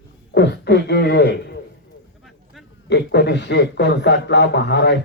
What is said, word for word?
कुस्तीगीर एकोणीसशे एकोणसाठ ला महाराष्ट्र